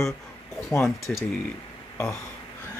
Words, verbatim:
Quantity. Oh.